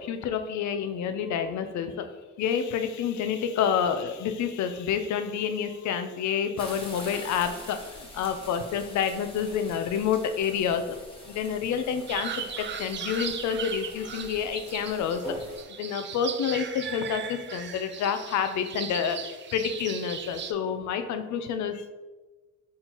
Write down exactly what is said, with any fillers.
future of A I in early diagnosis. A I predicting genetic uh, diseases based on D N A scans, A I-powered mobile apps uh, for self-diagnosis in uh, remote areas, then real-time cancer detection during surgeries using A I cameras, then a personalized health assistant that track habits and uh, predict illness. So my conclusion is